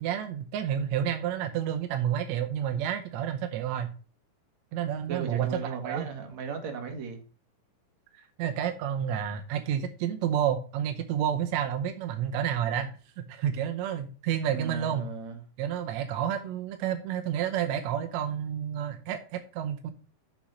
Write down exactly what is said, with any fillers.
giá cái hiệu hiệu năng của nó là tương đương với tầm mười mấy triệu, nhưng mà giá chỉ cỡ năm sáu triệu thôi. Cái đó nó một quan sức lại máy, máy đó tên là máy gì? Đây là cái con là i kiu Z chín Turbo. Ông nghe chữ Turbo phía sau là ông biết nó mạnh cỡ nào rồi đó. Kiểu nó thiên về gaming luôn, kiểu nó bẻ cổ hết. Nó, nó tôi nghĩ nó có thể bẻ cổ để con F F con